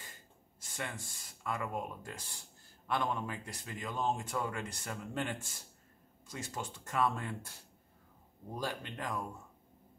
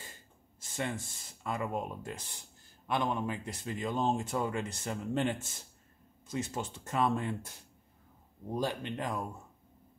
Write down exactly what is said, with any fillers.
sense out of all of this. I don't want to make this video long. It's already seven minutes. Please post a comment. Let me know